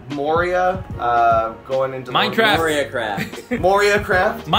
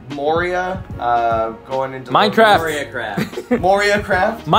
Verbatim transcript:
Moria, uh, going into Minecraft. Moria Craft. Moria Craft.